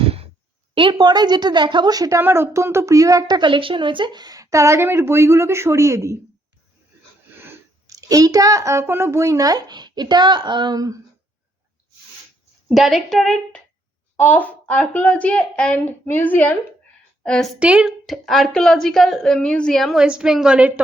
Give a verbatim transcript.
এরপরে যেটা দেখাবো সেটা আমার অত্যন্ত প্রিয় একটা কালেকশন হয়েছে। তার আগে আমি বইগুলোকে সরিয়ে দিই। এইটা কোনো বই নয়, এটা directorate of archaeology and museum, state archaeological museum West বেঙ্গলের